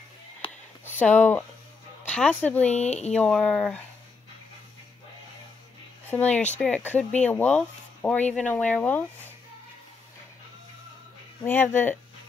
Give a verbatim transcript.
So, possibly your familiar spirit could be a wolf or even a werewolf. We have the